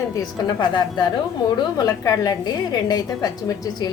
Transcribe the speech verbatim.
తీసుకున్న పదార్థాలు మూడు ములక్కాడలండి, రెండు అయితే పచ్చిమిర్చి చీల